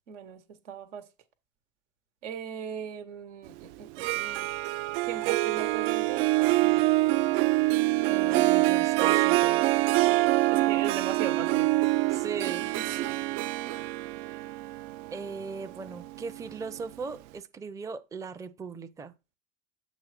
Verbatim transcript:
Bueno, esa estaba fácil. Eh, mm, mm, mm, mm. ¿Quién fue el primer presidente de Estados Unidos? Mm, está súper. Es que es demasiado fácil. Sí. Eh, bueno, ¿qué filósofo escribió La República?